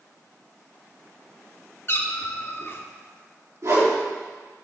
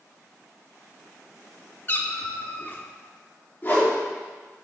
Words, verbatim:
(no speech)